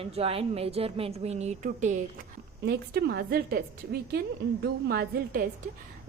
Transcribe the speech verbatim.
and joint measurement we need to take. Next, muscle test. We can do muscle test